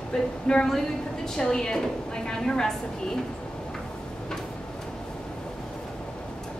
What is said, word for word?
But normally we put the chili in, like on your recipe.